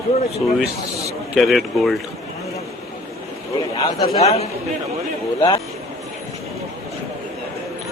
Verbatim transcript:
चोवीस crate gold.